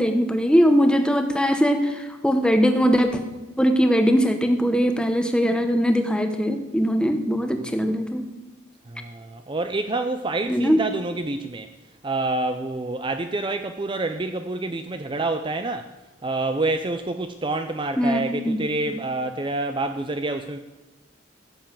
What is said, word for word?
देखनी पड़ेगी। और मुझे तो मतलब ऐसे वो वेडिंग उदयपुर की वेडिंग सेटिंग पूरे पैलेस वगैरह जो उन्होंने दिखाए थे इन्होंने, बहुत अच्छे लग रहे थे। हाँ, और एक हाँ वो फाइट है ना। सीन था दोनों के बीच में। आ, वो आदित्य रॉय कपूर और रणबीर कपूर के बीच में झगड़ा होता है ना। आ, वो ऐसे उसको कुछ टॉन्ट मारता है कि तू हम्म। तेरे आ, तेरा बाप गुजर गया उसमें